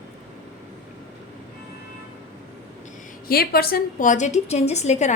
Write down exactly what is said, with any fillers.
ये person positive changes लेकर